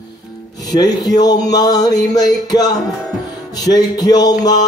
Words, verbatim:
Shake your money maker, shake your money.